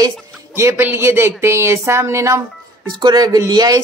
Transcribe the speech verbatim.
ये पहले ये देखते हैं, ये सामने ना इसको रख लिया है